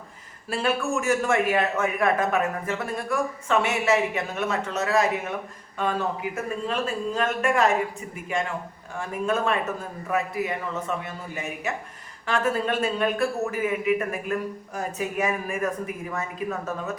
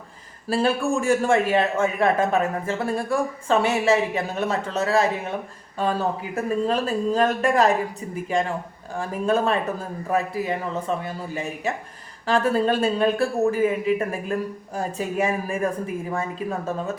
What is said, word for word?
നിങ്ങൾക്ക് കൂടി ഒന്ന് വഴി വഴി കാട്ടാൻ പറയുന്നത്. ചിലപ്പോൾ നിങ്ങൾക്ക് സമയമില്ലായിരിക്കാം, നിങ്ങൾ മറ്റുള്ളവരുടെ കാര്യങ്ങളും നോക്കിയിട്ട് നിങ്ങൾ നിങ്ങളുടെ കാര്യം ചിന്തിക്കാനോ നിങ്ങളുമായിട്ടൊന്ന് ഇൻട്രാക്ട് ചെയ്യാനുള്ള സമയമൊന്നും ഇല്ലായിരിക്കാം. അത് നിങ്ങൾ നിങ്ങൾക്ക് കൂടി വേണ്ടിയിട്ട് എന്തെങ്കിലും ചെയ്യാൻ ഇന്നേ ദിവസം തീരുമാനിക്കുന്നുണ്ടെന്നുള്ള